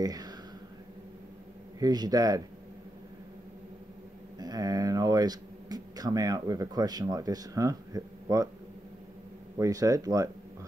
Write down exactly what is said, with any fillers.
Who's your dad? And I always come out with a question like this, huh? What? What you said? Like,